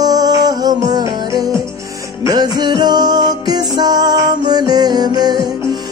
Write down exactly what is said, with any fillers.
हमारे नजरों के सामने में